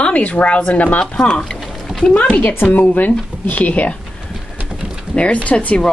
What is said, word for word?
Mommy's rousing them up, huh? Hey, Mommy gets them moving. Yeah. There's Tootsie Roll.